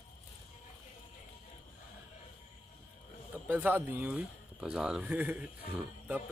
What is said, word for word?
Tá pesadinho, viu? Tá pesado. Tá